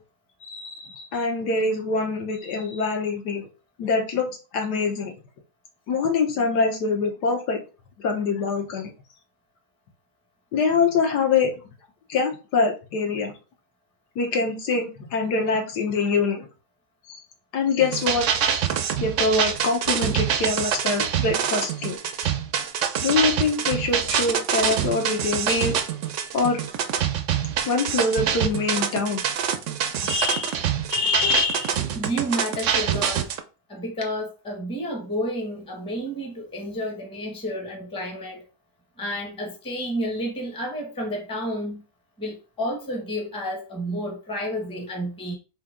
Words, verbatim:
And there is one with a valley view that looks amazing. Morning sunrise will be perfect from the balcony. They also have a campfire area. We can sit and relax in the evening. And guess what? They provide complimentary Kerala style breakfast too. Do you think we should choose Kerala Road with a view or one closer to main town? View matters a lot uh, because uh, we are going uh, mainly to enjoy the nature and climate, and uh, staying a little away from the town will also give us a more privacy and peace.